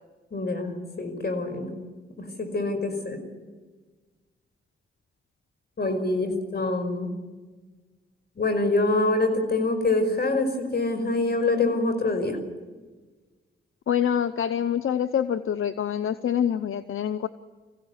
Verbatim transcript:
Ya, sí, qué bueno. Así tiene que ser. Oye, esto, bueno, yo ahora te tengo que dejar, así que ahí hablaremos otro día. Bueno, Karen, muchas gracias por tus recomendaciones, las voy a tener en cuenta.